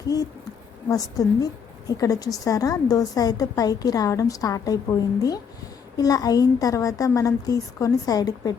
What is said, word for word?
పైకి వస్తుంది. ఇక్కడ చూసారా దోశ అయితే పైకి రావడం స్టార్ట్ అయిపోయింది. ఇలా అయిన తర్వాత మనం తీసుకొని సైడ్కి పెట్టి